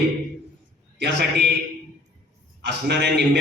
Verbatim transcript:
त्यासाठी असणाऱ्या निम्म्या